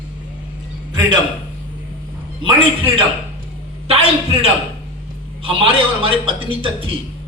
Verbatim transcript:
Freedom, money freedom, time freedom हमारे और हमारे पत्नी तक थी।